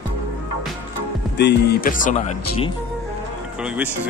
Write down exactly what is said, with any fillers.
dei personaggi. Questi